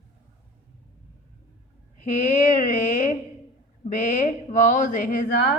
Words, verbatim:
Here, be, was, heza.